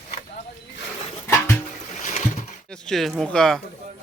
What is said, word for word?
এসছে মোকা